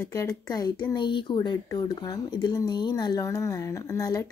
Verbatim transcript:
ഇടയ്ക്കിടയ്ക്കായിട്ട് നെയ്യ് കൂടെ ഇട്ട് കൊടുക്കണം. ഇതിൽ നെയ്യ് നല്ലോണം വേണം, എന്നാലേ